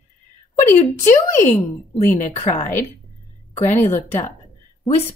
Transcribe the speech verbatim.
"What are you doing?" Lena cried. Granny looked up. Wisp